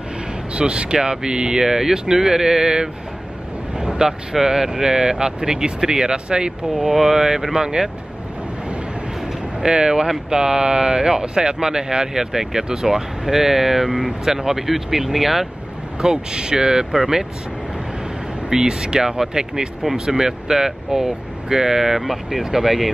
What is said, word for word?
så ska vi, just nu är det dags för att registrera sig på evenemanget. Och hämta, ja, säga att man är här helt enkelt och så. Sen har vi utbildningar, coach permits. Vi ska ha tekniskt pomsmöte och Martin ska väga in